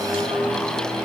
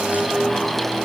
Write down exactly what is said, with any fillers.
(no speech)